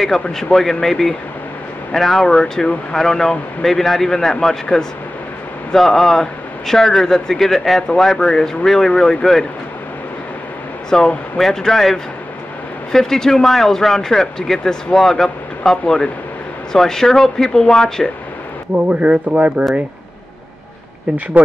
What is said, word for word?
Up in Sheboygan maybe an hour or two, I don't know, maybe not even that much, because the uh, charter that they get at the library is really really good. So we have to drive fifty-two miles round trip to get this vlog up uploaded. So I sure hope people watch it. Well, we're here at the library in Sheboygan.